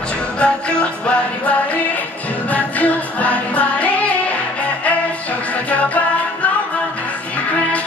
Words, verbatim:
주바투 와리와리 주바투 와리와리 속삭여봐